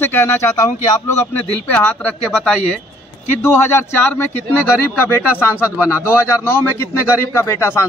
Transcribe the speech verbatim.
से कहना चाहता हूं कि आप लोग अपने दिल पे हाथ रख के बताइए कि दो हज़ार चार में कितने गरीब का बेटा सांसद बना, दो हज़ार नौ में कितने गरीब का बेटा सांसद